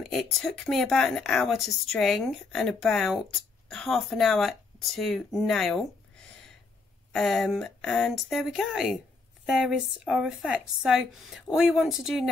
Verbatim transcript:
It took me about an hour to string and about half an hour to nail. Um, and there we go. There is our effect. So all you want to do